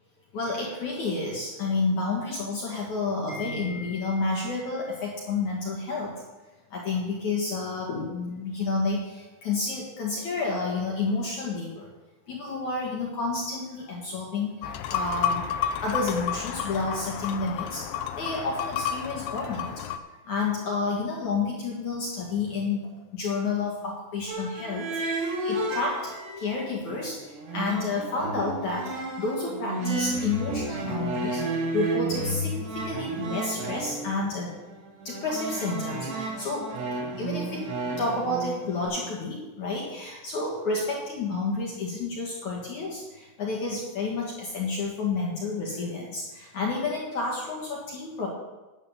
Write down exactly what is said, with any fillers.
Well, it really is. I mean, boundaries also have a, a very, you know, measurable effect on mental health. I think because, uh, you know, they consider, consider uh, you know, emotional labor. People who are, you know, constantly absorbing um, others' emotions without setting limits, they often experience burnout. And, uh, you know, longitudinal study in Journal of Occupational Health, it tracked caregivers and uh, found out that those who practice emotional boundaries reported significantly less stress and uh, depressive symptoms. So, even if we talk about it logically, right? So, respecting boundaries isn't just courteous, but it is very much essential for mental resilience. And even in classrooms or team projects,